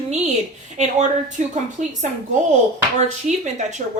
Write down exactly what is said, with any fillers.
need in order to complete some goal or achievement that you're working